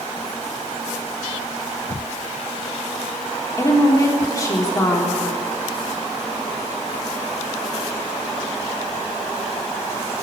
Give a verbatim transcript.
In a moment, she's gone.